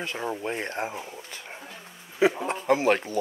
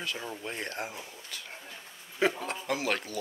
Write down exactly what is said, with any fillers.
Where's our way out? I'm like